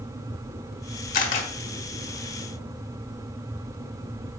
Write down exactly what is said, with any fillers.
(no speech)